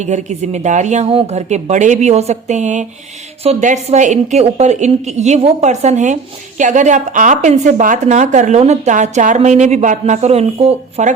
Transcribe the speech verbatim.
घर की जिम्मेदारियां हो, घर के बड़े भी हो सकते हैं। सो दैट्स वाई इनके ऊपर इनकी ये वो पर्सन है कि अगर आप आप इनसे बात ना कर लो ना, चार महीने भी बात ना करो, इनको फर्क